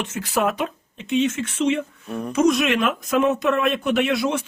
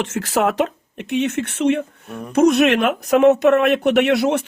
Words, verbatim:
От фіксатор, який її фіксує. Ага. Пружина сама впирає, яка дає жорсткість.